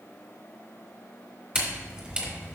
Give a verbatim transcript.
(no speech)